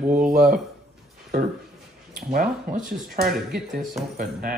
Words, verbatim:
We'll, uh, or, well, let's just try to get this open now.